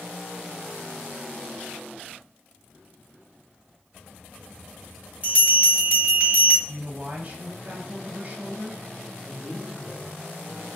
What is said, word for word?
You know why she looked back over her shoulder?